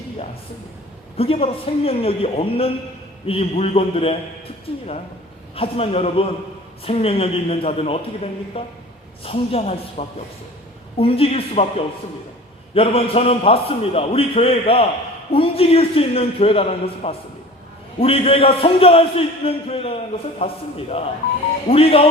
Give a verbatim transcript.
쓰지 않습니다. 그게 바로 생명력이 없는 이 물건들의 특징이라는 거예요. 하지만 여러분, 생명력이 있는 자들은 어떻게 됩니까? 성장할 수밖에 없어요. 움직일 수밖에 없습니다. 여러분, 저는 봤습니다. 우리 교회가 움직일 수 있는 교회라는 것을 봤습니다. 우리 교회가 성장할 수 있는 교회라는 것을 봤습니다. 우리가